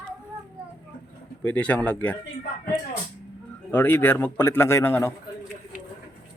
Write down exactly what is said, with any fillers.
Pwede siyang lagyan. Or either magpalit lang kayo ng ano,